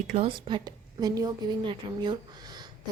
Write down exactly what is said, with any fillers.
weight loss, but when you're giving Natramur,